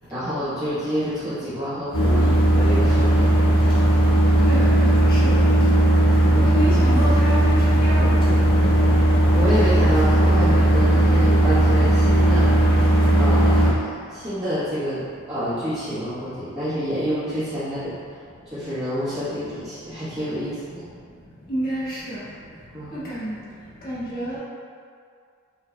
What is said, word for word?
然后就是直接是测激光和物理的这个视频。对，是的，我没想到它要拍成这样。我也没想到科幻片可以搬出来新的呃新的这个呃剧情了，估计，但是沿用之前的就是人物设定这些，还挺有意思的。应该是，会感感觉。